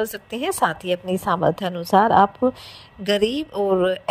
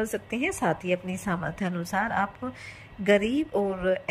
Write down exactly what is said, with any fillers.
कर सकते हैं। साथ ही अपनी सामर्थ्य अनुसार आप गरीब और